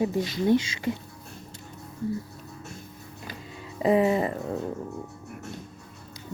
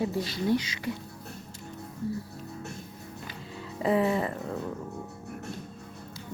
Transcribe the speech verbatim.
без знижки.